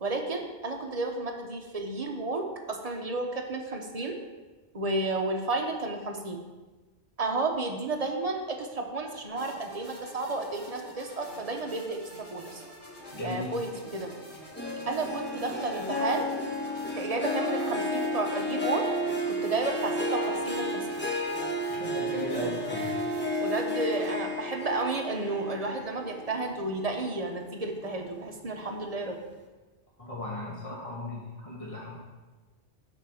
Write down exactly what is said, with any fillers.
ولكن انا كنت جايبه في الماده دي في الير وورك، اصلا الير وورك كانت من خمسين والفاينل كان من خمسين. اهو بيدينا دايما اكسترا بوينتس عشان هو عارف قد ايه ماده صعبه وقد ايه في ناس بتسقط، فدايما بيدي اكسترا بوينتس بوينتس كده. انا كنت داخله الامتحان جايبه كام من خمسين بتوع الير وورك، كنت جايبه بتاع ستة وخمسين من خمسين. بجد انا بحب قوي انه الواحد لما بيجتهد ويلاقي نتيجه لاجتهاده بحس انه الحمد لله يا رب. طبعا انا الصراحه عمري الحمد لله